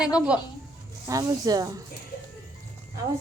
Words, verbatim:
Kok, Mbok? Apa sih?